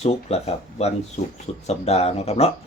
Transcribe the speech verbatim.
ศุกร์ล่ะครับวันศุกร์สุดสัปดาห์เนาะครับเนาะ